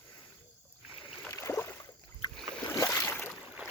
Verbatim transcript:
(no speech)